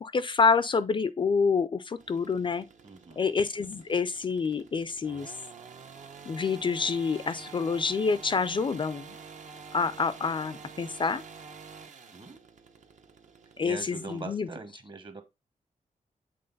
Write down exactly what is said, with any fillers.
Porque fala sobre o o futuro, né. Uhum. E esses esse esses vídeos de astrologia te ajudam a a a a pensar? Hum? Me Esses ajudam livros. bastante, me ajuda